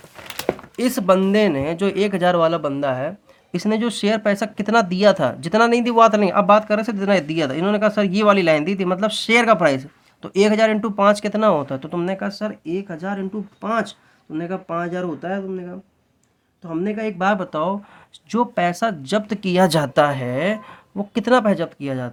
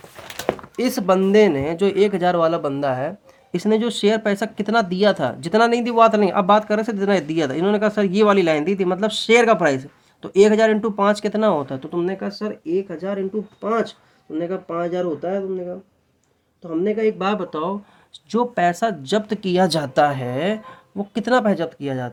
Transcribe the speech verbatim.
इस बंदे ने जो एक हज़ार वाला बंदा है, इसने जो शेयर पैसा कितना दिया था, जितना नहीं दिया था नहीं, अब बात कर रहे थे जितना दिया था। इन्होंने कहा सर ये वाली लाइन दी थी, मतलब शेयर का प्राइस, तो एक हज़ार इंटू पाँच कितना होता है, तो तुमने कहा सर एक हज़ार इंटू पाँच, तुमने कहा पाँच हज़ार होता है, तुमने कहा। तो हमने कहा एक बात बताओ, जो पैसा जब्त किया जाता है वो कितना पैसा जब्त किया जाता है।